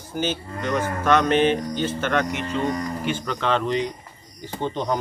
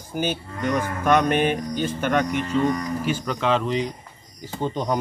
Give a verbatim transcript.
प्रशासनिक व्यवस्था में इस तरह की चूक किस प्रकार हुई, इसको तो हम